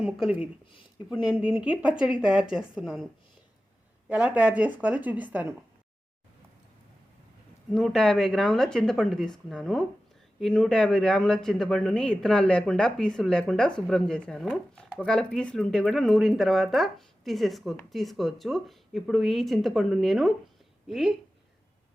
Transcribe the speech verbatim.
ముక్కలు ఇవి. ఇప్పుడు నేను దీనికి పచ్చడికి తయారు చేస్తున్నాను. ఎలా తయారు చేసుకోవాలో చూపిస్తాను. నూట యాభై గ్రాముల చింతపండు తీసుకున్నాను. ఈ నూట యాభై గ్రాముల చింతపండుని ఇత్తనాలు లేకుండా పీసులు లేకుండా శుభ్రం చేశాను. ఒకవేళ పీసులు ఉంటే కూడా నూరిన తర్వాత తీసేసుకో తీసుకోవచ్చు. ఇప్పుడు ఈ చింతపండు నేను ఈ